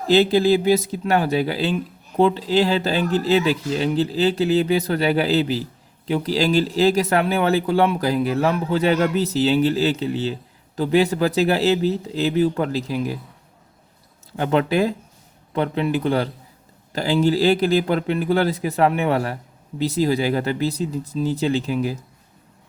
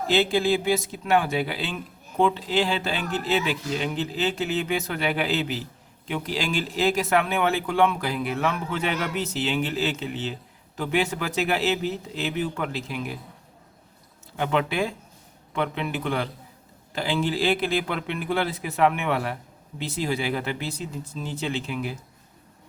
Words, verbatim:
ए के लिए बेस कितना हो जाएगा, कोट ए है तो एंगल ए देखिए, एंगल ए के लिए बेस हो जाएगा ए बी, क्योंकि एंगल ए के सामने वाले को लंब कहेंगे, लंब हो जाएगा बी सी एंगल ए के लिए, तो बेस बचेगा ए बी, तो ए बी ऊपर लिखेंगे। अब बटे परपेंडिकुलर, तो एंगल ए के लिए परपेंडिकुलर इसके सामने वाला बी सी हो जाएगा, तो बी सी नीचे लिखेंगे।